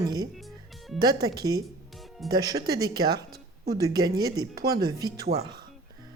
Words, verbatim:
d'attaquer, d'acheter des cartes ou de gagner des points de victoire.